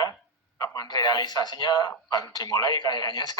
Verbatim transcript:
kapan realisasinya baru dimulai kayaknya sekarang.